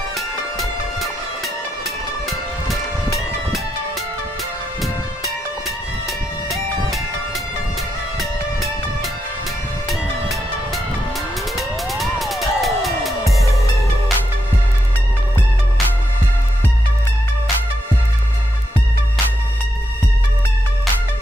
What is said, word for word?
(no speech)